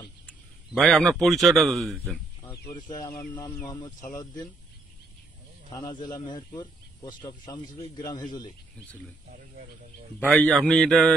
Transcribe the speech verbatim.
ভাই আপনার পরিচয়টা দিতেন? আমার পরিচয়, আমার নাম মোহাম্মদ সালাউদ্দিন, থানা জেলা মেহেরপুর, পোস্ট অফিস শামসুবি, গ্রাম হেজুলি। ভাই আপনি এটা